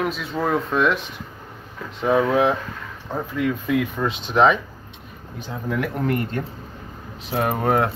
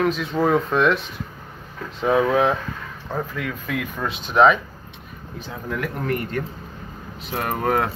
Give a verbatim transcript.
is Royal first, so uh, hopefully he'll feed for us today. He's having a little medium, so uh,